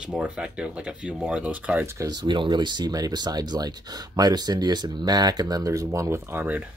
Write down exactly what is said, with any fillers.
more effective, like a few more of those cards, because we don't really see many besides like Midas Indius and Mac, and then there's one with Armored